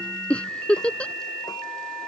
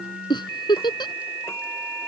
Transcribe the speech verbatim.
(no speech)